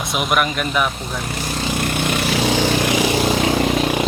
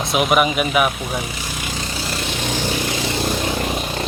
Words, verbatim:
Sobrang ganda po guys.